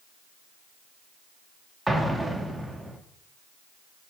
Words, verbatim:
(no speech)